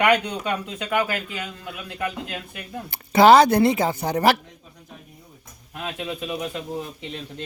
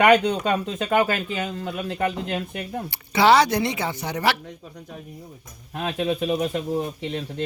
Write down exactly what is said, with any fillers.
ताज तो काम तो सकाओ कह कि मतलब निकाल दीजिए हमसे एकदम। खा देनी का सारे भाग। हां चलो चलो बस अब आपके लिए